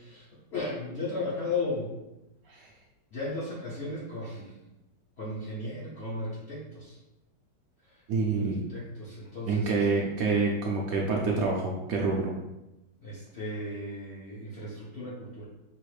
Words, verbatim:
Yo he trabajado ya en dos ocasiones con, con ingenieros, con arquitectos, con ¿Y arquitectos. en Entonces, qué, qué, como qué parte trabajó? ¿Qué rubro? este, infraestructura cultural.